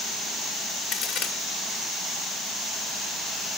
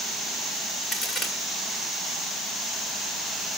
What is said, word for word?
(no speech)